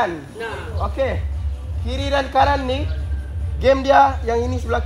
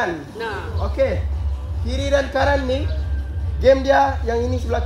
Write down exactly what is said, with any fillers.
Nah. Oke. Okay. Kiri dan kanan nih. Game dia yang ini sebelah